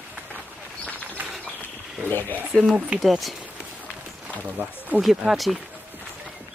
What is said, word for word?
Lecker. The Movidet. Aber was? Oh, hier Party.